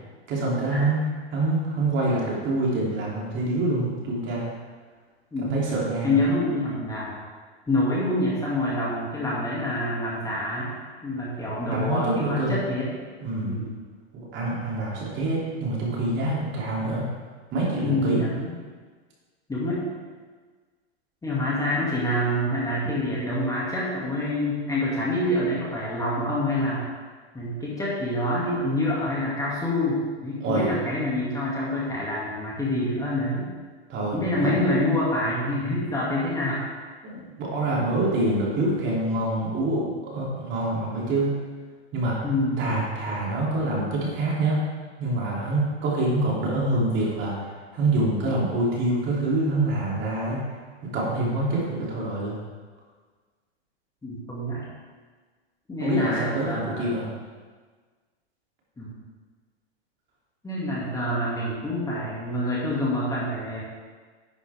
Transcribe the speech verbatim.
Cái xong cái hắn hắn hắn quay lại được cái quy trình làm âm thế điếu luôn, tuôn ra. Cảm thấy sợ Mình nhớ hãi. là nối cũng nhỉ, xong rồi làm cái làm đấy là làm giả, là, kiểu, đổ, Ăn hóa chất ờ, luôn hóa chất cơ. gì ấy. Ừm. Ừm. Ủa, ăn ăn vào sợ chết, nhưng mà trong khi giá còn cao nữa, mấy triệu một Ừm, ký. đấy. Đúng đấy. Nhưng mà hóa ra cũng chỉ làm, gọi là, cái gì, đống hóa chất cộng với anh có chán biết liệu đấy có phải là lòng không hay là, ừm, cái chất gì đó như nhựa hay là cao su. Đấy, không biết Ôi! là cái mà mình cho trong cơ thể là là cái gì nữa, đấy. Thôi, Không biết là mấy người thôi. mua phải, giờ thấy thế nào? Bỏ ra mớ tiền đợt trước khen ngon, uống, ơ, ngon ngọt nữa chứ. Nhưng mà Ừm. thà thà nó có là một cái chất khác nhá, nhưng mà hắn có khi hắn còn đỡ hơn việc là hắn dùng cái lò ôi thiêu các thứ hắn làm ra ấy, cộng thêm hóa chất nữa, thôi đòi luôn. Ừm, công nhận. Hông Nên biết là sắp là tới giờ vụ chiêu nào? Ừm. Nên là giờ là mình cũng phải mà người tiêu dùng mà cần phải